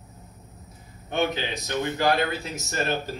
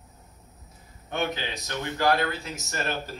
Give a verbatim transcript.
Okay, so we've got everything set up in